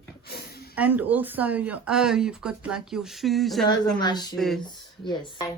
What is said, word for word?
And also your, oh, you've got like your shoes. Those and are my shoes. There. Yes.